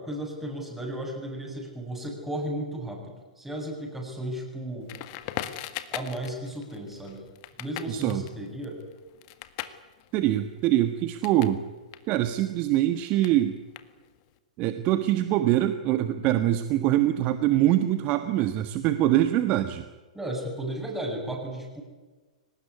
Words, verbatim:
A coisa da super velocidade eu acho que deveria ser, tipo, você corre muito rápido. Sem as implicações, tipo, a mais que isso tem, sabe? Mesmo assim, você teria? Teria, teria. Porque, tipo, cara, simplesmente... É, tô aqui de bobeira. Pera, mas com correr muito rápido é muito, muito rápido mesmo. É superpoder de verdade. Não, é superpoder de verdade. É papo de, tipo,